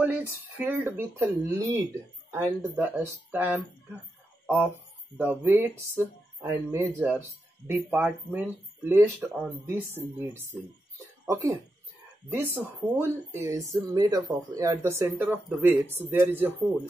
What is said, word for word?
is filled with a lead and the stamp of the weights and measures department placed on this lead seal. Okay, this hole is made up of, at the center of the weights there is a hole,